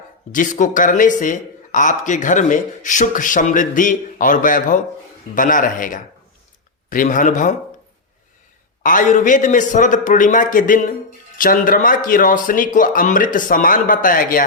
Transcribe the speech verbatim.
जिसको करने से आपके घर में सुख समृद्धि और वैभव बना रहेगा। प्रिय महानुभाव, आयुर्वेद में शरद पूर्णिमा के दिन चंद्रमा की रोशनी को अमृत समान बताया गया